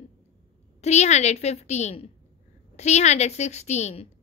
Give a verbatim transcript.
three hundred fifteen, three hundred sixteen,